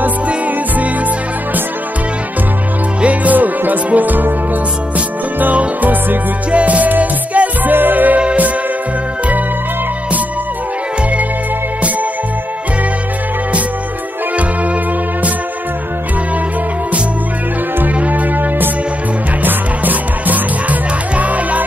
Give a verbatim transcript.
as crises. Em outras bocas, não consigo te esquecer.